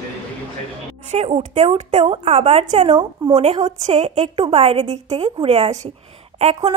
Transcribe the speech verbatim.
সে উঠতে উঠতেও আবার যেন মনে হচ্ছে একটু বাইরের দিক থেকে ঘুরে আসি। এখনো